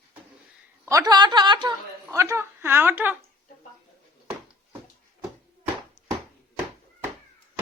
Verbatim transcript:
ওঠো ওঠো ওঠো ওঠো, হ্যাঁ ওঠো।